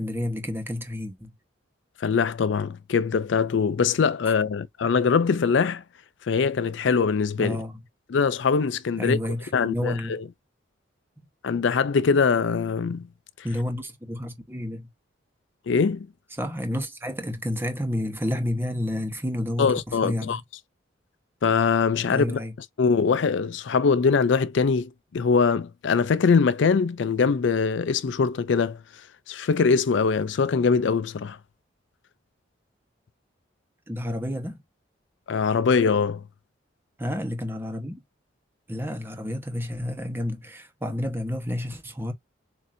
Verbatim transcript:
اسكندرية قبل كده أكلت فين؟ فلاح طبعا، الكبده بتاعته. بس لا، آه، انا جربت الفلاح، فهي كانت حلوه بالنسبه لي. اه. ده صحابي من اسكندريه أيوه أيوه، كنا في عند اللي هو عند حد كده. آه، اللي هو النص ده اسمه إيه ده؟ ايه. صح، النص ساعتها كان ساعتها بي- الفلاح بيبيع ال- الفينو دوت صوص، اه الرفيع ده. صوص. فمش عارف أيوه بقى أيوه. اسمه. واحد صحابي ودوني عند واحد تاني. هو انا فاكر المكان كان جنب اسم شرطه كده، بس مش فاكر اسمه قوي يعني، بس هو كان جامد قوي بصراحه. ده عربية ده؟ آه، عربيه اه. ها اللي كان على العربية؟ لا العربيات يا باشا جامدة. وعندنا بيعملوها في العيش الصغير.